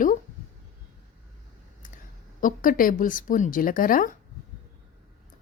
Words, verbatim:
ఒక్క table spoon జీలకర్ర,